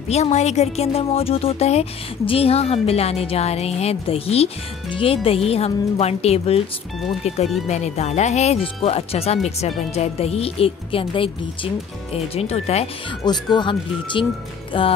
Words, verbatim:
भी हमारे घर के अंदर मौजूद होता है। जी हाँ, हम मिलाने जा रहे हैं दही। ये दही हम वन टेबल स्पून के करीब मैंने डाला है, जिसको अच्छा सा मिक्सर बन जाए। दही एक के अंदर एक ब्लीचिंग एजेंट होता है, उसको हम ब्लीचिंग